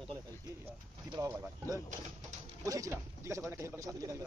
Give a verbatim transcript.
তোলে তাই কি কি বলা হয় ভাই বসেছিলাম জিজ্ঞাসা করেন একটা হেল্প করে সাথে